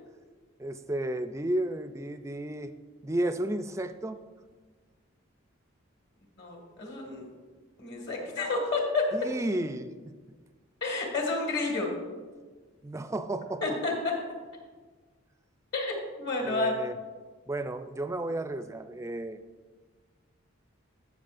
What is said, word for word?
Este, di, di, di, di, ¿es un insecto? No, es un, un insecto. Sí. Es un grillo. No. Bueno, dale. Eh, bueno, yo me voy a arriesgar. Eh,